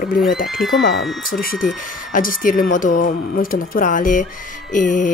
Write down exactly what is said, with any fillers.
problema tecnico, ma sono riusciti a gestirlo in modo molto naturale e